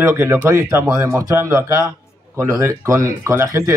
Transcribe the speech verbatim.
Creo que lo que hoy estamos demostrando acá con, los de, con, con la gente